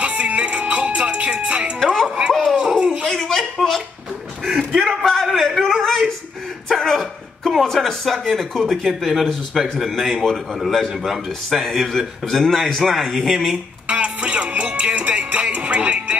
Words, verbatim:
Pussy nigga, Kunta Kinte. Oh, wait, wait, what? Get up out of there. Do the race. Turn up. Come on, turn a suck in and Kunta Kinte. No disrespect to the name or the, or the legend, but I'm just saying it was a, it was a nice line. You hear me? Free your Mook and Day Day.